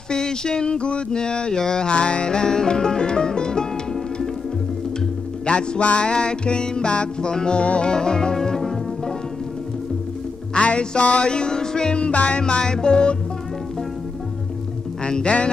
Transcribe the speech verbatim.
Fishing good near your island. That's why I came back for more. I saw you swim by my boat, and then